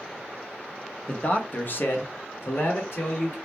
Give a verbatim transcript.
The doctor said to let it till you